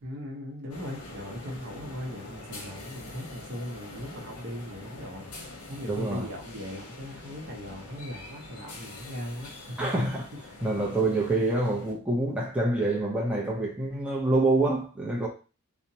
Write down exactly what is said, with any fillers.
Ừm, đúng rồi, trời tranh thủ thôi vậy mà Sài Gòn mình thấy hồi xưa mình lúc mà hông đi vậy trời ơi, có nhiều Đúng khi rồi. đi dọn dẹp cái thấy Sài Gòn thấy mệt quá, Sài Gòn mình ra quá. Nên là tôi nhiều khi á, cũng cũng muốn đặt chân về mà bên này công việc nó lu bu á, nên còn